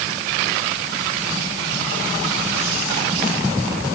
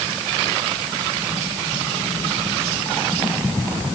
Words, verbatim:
(no speech)